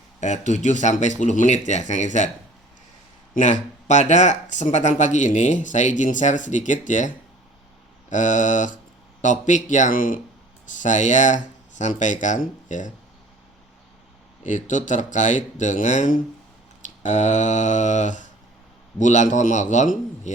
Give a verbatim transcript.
eh, tujuh sampai sepuluh menit ya Kang Irsad. Nah, pada kesempatan pagi ini saya izin share sedikit ya eh, topik yang saya sampaikan ya, itu terkait dengan eh, bulan Ramadan ya.